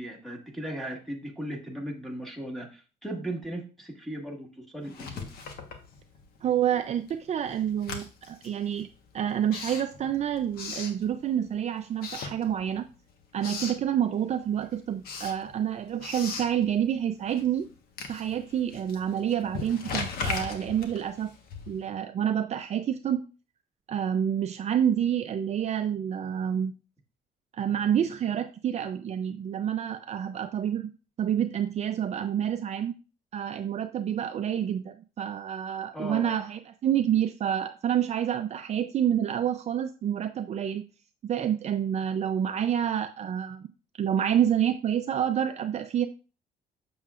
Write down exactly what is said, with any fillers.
ده أنتِ كده هتدّي كل اهتمامِك بالمشروع ده. طِب أنتِ نِفْسِك فيه برضه توصلي فيه؟ هو الفكرة إنه أ يعني آآ أنا مش عايزة أستنى ال الظروف المثالية عشان أبدأ حاجة معيّنة، أنا كده، كده مضغوطة في الوقت في طِب، آآ أنا الربح بتاعي الجانبي هيساعدني في حياتي العملية بعدين في طِب، آآ لإن للأسف ل وأنا بابدأ حياتي في طِب آآ مش عندي اللي هي ال آمم، آآ ما عنديش خيارات كتيرة أوي، يعني لمّا أنا هابقى طبيبة طبيبة امتياز وأبقى ممارس عام، آآ المُرتّب بيبقى قليل جدًا، ف آه. وأنا هيبقى سِنّي كبير، ف فأنا مش عايزة أبدأ حياتي من الأول خالص بمُرتّب قليل، زائد إن لو معايا آآ لو معايا ميزانية كويسة أقدر أبدأ فيها